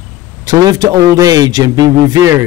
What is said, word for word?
to live to old age and be revered